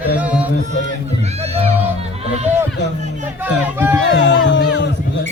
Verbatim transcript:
dan saya ini kalau kita